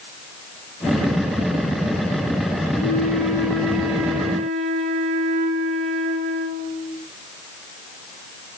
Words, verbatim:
(no speech)